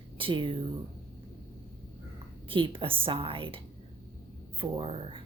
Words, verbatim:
to keep aside for